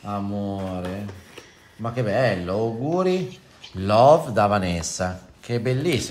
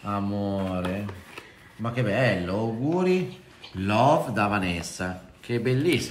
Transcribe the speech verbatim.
Amore, ma che bello, auguri, love da Vanessa, che bellissimo.